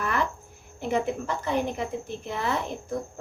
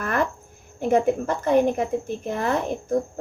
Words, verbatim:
empat. Negatif empat kali negatif tiga itu